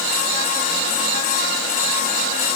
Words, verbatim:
(no speech)